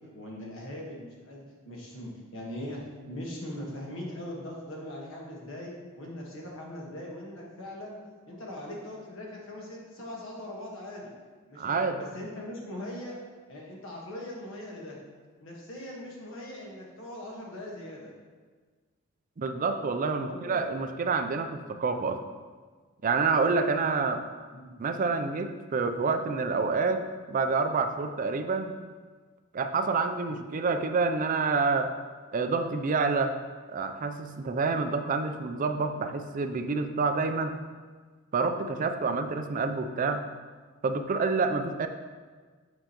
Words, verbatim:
وإن الأهالي مش قاد مش م يعني إيه، مش م فاهمين أوي الضغط ده بيبقى عليك عامل إزاي، وأنت نفسيتك عاملة إزاي، وإنك فعلًا أنت لو عليك تقعد تذاكر خمس، ست، سبع ساعات ورا بعض عادي، ماشي، عادي. بس أنت مش مُهيّأ، يعني أنت عقليًا مُهيّأ لده، نفسيًا مش مُهيّأ إنك تقعد عشر دقايق زيادة. بالضبط والله، المشكلة المشكلة عندنا في الثقافة أصلًا. يعني أنا هاقول لك، أنا مثلًا جيت في في وقت من الأوقات بعد أربع شهور تقريبًا، كان حصل عندي مشكلة كده إن أنا آآ ضغطي بيعلى، آآ حاسس أنت فاهم، الضغط عندي مش متضبط، باحس بييجي لي صداع دايمًا، فرُحت كشفت وعملت رسم قلب وبتاع، فالدكتور قال لي: "لأ ما فيش أي"،